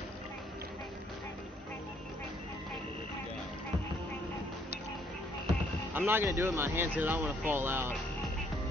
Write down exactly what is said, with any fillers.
I'm not going to do it with my hands because I don't want to fall out.